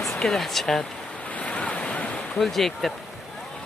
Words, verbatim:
Let's get outside. Cool Jacob.